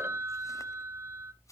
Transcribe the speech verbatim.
(no speech)